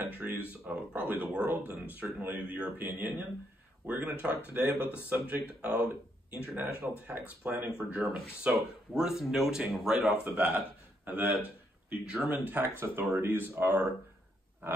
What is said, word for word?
countries of probably the world and certainly the European Union. We're going to talk today about the subject of international tax planning for Germans. So worth noting right off the bat that the German tax authorities are